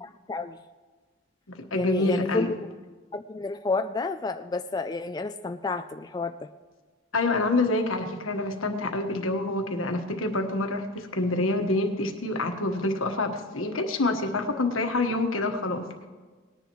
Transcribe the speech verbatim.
أوي. يعني جميل يعني كل أوي. من الحوار ده فبس يعني أنا استمتعت بالحوار ده. أيوه أنا عاملة زيِّك على فكرة، أنا باستمتع أوي بالجو هو كده، أنا أفتكر برضه مرّة رُحت إسكندرية والدنيا بتشتي وقعدت وفضلت واقفة بس إيه ما كانش مصيف عارفة كنت رايحة يوم كده وخلاص.